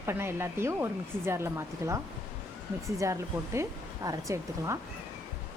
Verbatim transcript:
பண்ண எல்லாத்தையும் ஒரு மிக்ஸி ஜாரில் மாற்றிக்கலாம். மிக்ஸி ஜாரில் போட்டு அரைச்சி எடுத்துக்கலாம்.